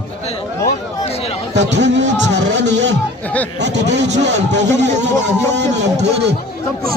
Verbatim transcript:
แต่ทุ่งชาร์เนียแต่ได้ช่วยตัวเขาเองมาเฮียนลำตัวนี่